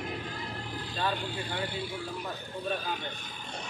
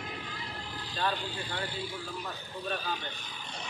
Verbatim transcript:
चार फुट से साढ़े तीन फुट लंबा कोबरा सांप है।